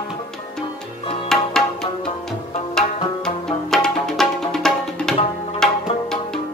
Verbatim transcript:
(no speech)